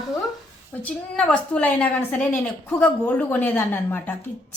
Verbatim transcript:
చిన్న వస్తువులైనా కానీ సరే నేను ఎక్కువగా గోల్డ్ కొనేదాన్ని అనమాట.